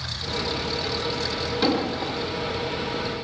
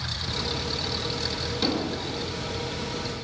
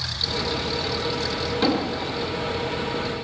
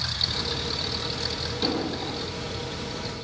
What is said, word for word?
(no speech)